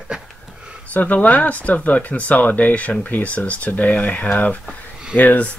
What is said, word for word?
So the last of the consolidation pieces today I have is